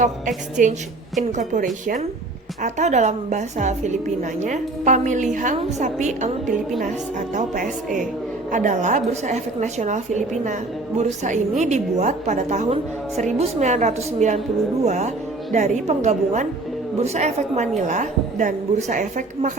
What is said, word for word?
Stock Exchange Incorporation, atau dalam bahasa Filipinanya Pamilihang Sapi Eng Pilipinas atau P S E, adalah Bursa Efek Nasional Filipina. Bursa ini dibuat pada tahun seribu sembilan ratus sembilan puluh dua dari penggabungan Bursa Efek Manila dan Bursa Efek Makassar.